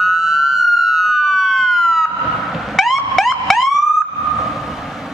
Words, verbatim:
(no speech)